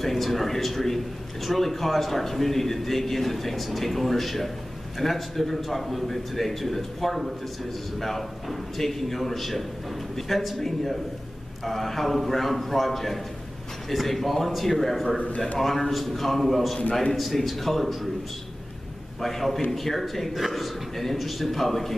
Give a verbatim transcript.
things in our history. It's really caused our community to dig into things and take ownership. And that's, they're going to talk a little bit today too. That's part of what this is, is about taking ownership. The Pennsylvania uh, Hallowed Ground Project is a volunteer effort that honors the Commonwealth's United States Color Troops by helping caretakers and interested public